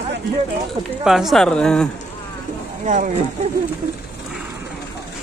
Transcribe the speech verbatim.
Pasar.